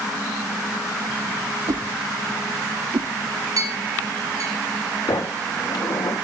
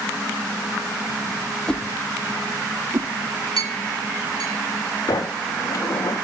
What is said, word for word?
(no speech)